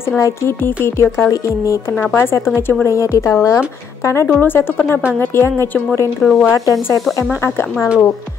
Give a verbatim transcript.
Lagi di video kali ini, kenapa saya tuh ngejemurinnya di dalam? Karena dulu saya tuh pernah banget ya ngejemurin di luar dan saya tuh emang agak malu.